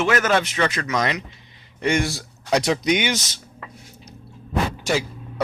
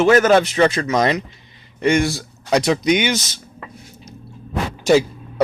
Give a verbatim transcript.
The way that I've structured mine is I took these, take